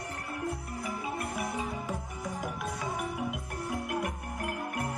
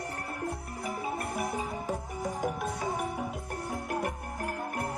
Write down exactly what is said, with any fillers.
(no speech)